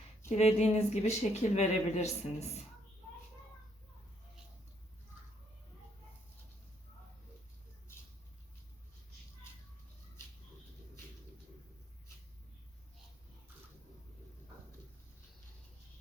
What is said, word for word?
dilediğiniz gibi şekil verebilirsiniz.